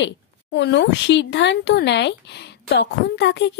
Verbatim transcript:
কোনো সিদ্ধান্ত নেয় তখন তাকে